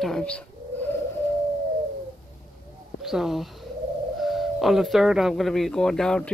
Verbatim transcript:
times. So on the third, I'm going to be going down to